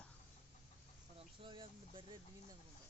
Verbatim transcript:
Adam sıra yazında berre dininden oldu.